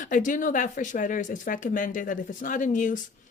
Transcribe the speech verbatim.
I do know that for shredders, it's recommended that if it's not in use,